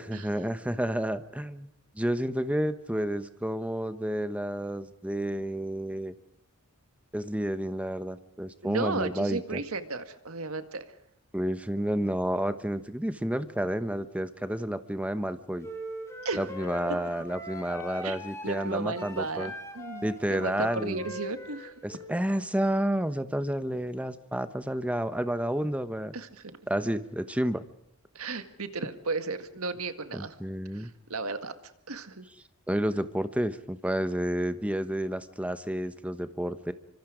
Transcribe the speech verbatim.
Yo siento que tú eres como de las de Slytherin, la verdad. Es como más No, yo soy malvadita. Gryffindor, obviamente. Gryffindor, no, tienes que Gryffindor cadena, tienes cara de ser la prima de Malfoy. La prima, la prima rara, así que La anda prima matando a todos. malvada que mata por Literal. diversión. Es eso, vamos a torcerle las patas al, ga- al vagabundo, güey. Así, de chimba. Literal, puede ser. No niego Ok. nada, la verdad. No, y los deportes, me parece diez de las clases, los deportes.